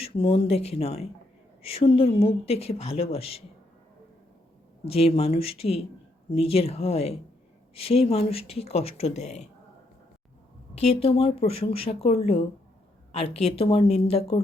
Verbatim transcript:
মন দেখে নয়, সুন্দর মুখ দেখে ভালোবাসে। যে মানুষটি নিজের হয় সেই মানুষটি কষ্ট দেয়। কে তোমার প্রশংসা করলো আর কে তোমার নিন্দা করলো